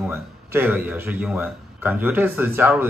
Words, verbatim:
英文，这个也是英文。感觉这次加入的